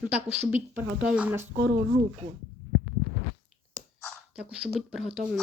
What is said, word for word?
Також, щоб бути приготовленим на скору руку. Також, щоб бути приготовленим